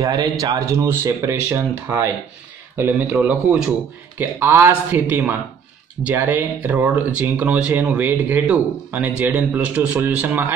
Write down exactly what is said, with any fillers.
જ્યારે ચાર્જનું સેપરેશન થાય એટલે મિત્રો લખું છું કે આ સ્થિતિમાં જ્યારે રોડ ઝીંકનો છે એનું વેટ ઘટ્યું અને ઝેડ એન પ્લસ ટુ સોલ્યુશનમાં